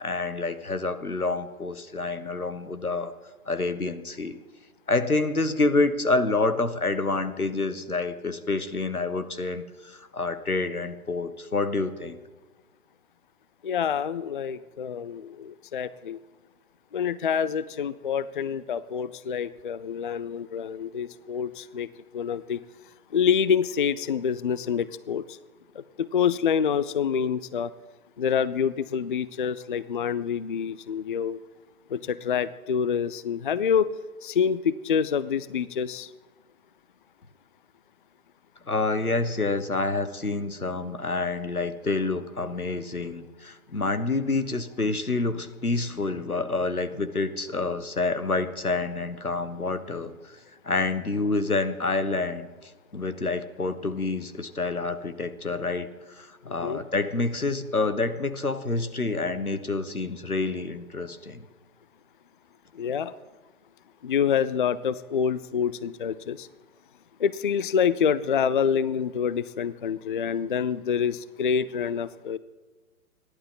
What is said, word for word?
and like has a long coastline along with the Arabian Sea. I think this gives it a lot of advantages, like especially in I would say in uh, trade and ports. What do you think? Yeah, like um, exactly. When it has its important uh, ports like uh, Milan, Mondra, these ports make it one of the leading states in business and exports. Uh, The coastline also means uh, there are beautiful beaches like Mandvi Beach and Yo, which attract tourists. And have you seen pictures of these beaches? Uh, yes, yes, I have seen some and like they look amazing. Mandvi Beach especially looks peaceful, wa- uh, like with its uh, sa white sand and calm water. And you is an island with like Portuguese style architecture, right? Uh, Hmm. that mixes uh, that mix of history and nature seems really interesting. Yeah, you has lot of old forts and churches. It feels like you're traveling into a different country, and then there is great run of